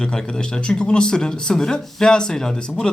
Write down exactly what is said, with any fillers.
arkadaşlar. Çünkü bunun sınırı, sınırı reel sayılar desin. Burada